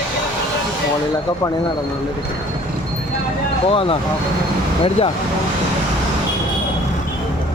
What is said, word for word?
മുകളിലൊക്കെ പണി നടന്നുകൊണ്ടിരിക്കും. പോവാന്നാ മേടിച്ചാ